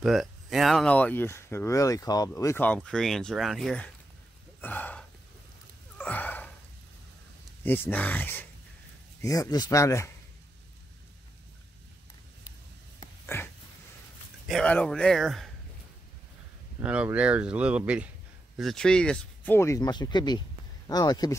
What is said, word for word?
But yeah, I don't know what you really call, but we call them Koreans around here. It's nice. Yep, just found a. Yeah, right over there. Right over there is a little bit. There's a tree that's full of these mushrooms. Could be, I don't know, it could be